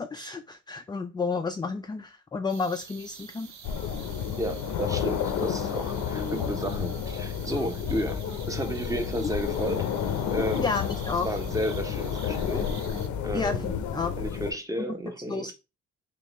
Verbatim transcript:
Und wo man was machen kann und wo man was genießen kann. Ja, das stimmt. Das ist auch eine gute Sache. So, Julia, das hat mich auf jeden Fall sehr gefreut. Ähm, Ja, mich Das war auch. ein sehr, sehr schönes Gespräch. Ja, Ähm, finde ich auch. und ich wünsche dir Und noch jetzt einen los.